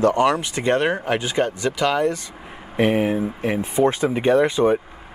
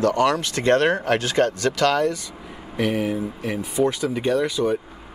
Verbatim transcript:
the arms together. I just got zip ties and and forced them together so it